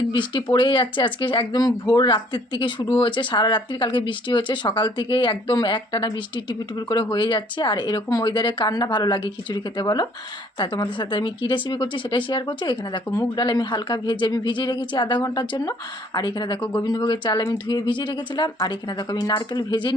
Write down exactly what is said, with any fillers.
বৃষ্টি পড়েই যাচ্ছে। আজকে একদম ভোর রাত্রির থেকে শুরু হয়েছে, সারা রাত্রি কালকে বৃষ্টি হয়েছে, সকাল থেকেই একদম একটানা বৃষ্টি টিপি টিপি করে হয়ে যাচ্ছে। আর এরকম ওয়েদারে কার না ভালো লাগে খিচুড়ি খেতে বলো? তাই তোমাদের সাথে আমি কী রেসিপি করছি সেটাই শেয়ার করছি। এখানে দেখো মুগ ডাল আমি হালকা ভেজে আমি ভিজিয়ে রেখেছি আধা ঘন্টার জন্য। আর এখানে দেখো গোবিন্দভোগের চাল আমি ধুয়ে ভিজিয়ে রেখেছিলাম। আর এখানে দেখো আমি নারকেল ভেজে